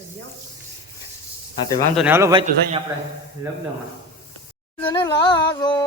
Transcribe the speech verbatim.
હા તે વાંધો નહીં, હાલો ભાઈ તો જઈએ આપણે લગ્નમાં.